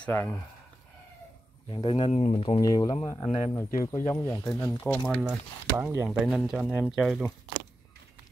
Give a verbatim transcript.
Sàn vàng Tây Ninh mình còn nhiều lắm á, anh em nào chưa có giống vàng Tây Ninh comment lên bán vàng Tây Ninh cho anh em chơi luôn.